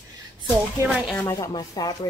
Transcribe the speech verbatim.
So here I am. I got my fabric